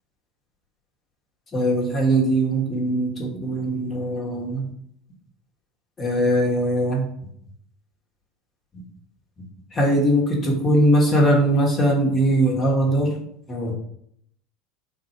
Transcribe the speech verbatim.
طيب الحاجة دي ممكن تكون آه، آه، الحاجة دي ممكن تكون مثلا مثلا إيه أخضر.